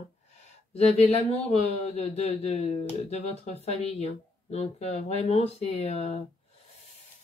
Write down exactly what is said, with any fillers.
Vous avez l'amour euh, de, de, de, de votre famille. Donc, euh, vraiment, c'est... Euh,